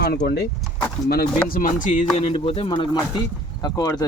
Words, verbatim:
అనుకోండి మనకు బిన్స్ మంచి ఈజీగా నిండిపోతే మనకు మట్టి తక్కువ పడుతుంది.